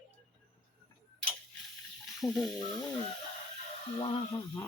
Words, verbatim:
โอ้โหว้าว